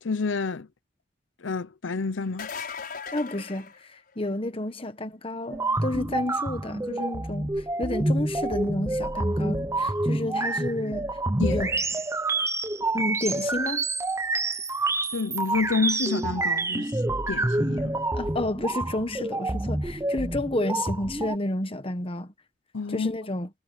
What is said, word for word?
就是呃白人饭吗？啊，不是，有那种小蛋糕，都是赞助的，就是那种有点中式的那种小蛋糕，就是它是点有嗯点心吗？是你说中式小蛋糕，就是点心一样。哦哦，不是中式的，我说错了，就是中国人喜欢吃的那种小蛋糕，就是哦那种